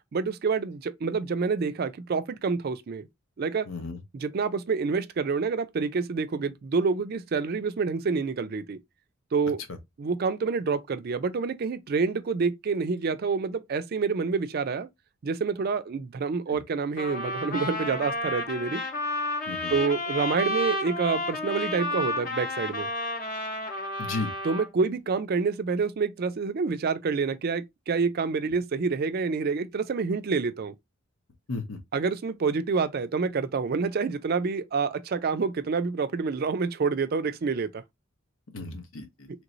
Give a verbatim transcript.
But उसके बाद जब मतलब जब मैंने देखा कि प्रॉफिट कम था उसमें, लाइक अ, हुँ, हुँ। जितना आप उसमें इन्वेस्ट कर रहे हो ना, अगर आप तरीके से देखोगे, तो दो लोगों की सैलरी भी उसमें ढंग से नहीं निकल रही थी। तो अच्छा। वो काम तो मैंने ड्रॉप कर दिया, बट वो मैंने कहीं ट्रेंड को देख के नहीं किया था, वो मतलब ऐसे ही मेरे मन में विचार आया, जैसे मैं थोड़ा धर्म और क्या नाम है, भगवान-वगवान पे ज़्यादा आस्था रहती है मेरी। हुँ, हुँ। तो रामायण में एक अ, प्रश्नावली टाइप का होता है बैक साइड में। जी। तो मैं कोई भी काम करने से पहले उसमें एक तरह से जैसे विचार कर लेना, क्या क्या ये काम मेरे लिए सही रहेगा या नहीं रहेगा? एक तरह से मैं हिंट ले लेता हूँ। हुँ, हुँ। अगर उसमें पॉजिटिव आता है तो मैं करता हूँ, वरना चाहे जितना भी अ, अच्छा काम हो, कितना भी प्रॉफिट मिल रहा हो, मैं छोड़ देता हूँ, रिस्क नहीं लेता। हुँ, जी, जी, जी।